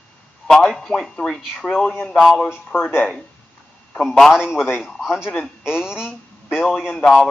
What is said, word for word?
five point three trillion dollars per day, combining with a one hundred eighty billion dollars